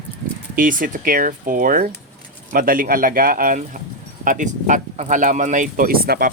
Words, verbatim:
easy to care for, madaling alagaan, at, is, at ang halaman na ito is napap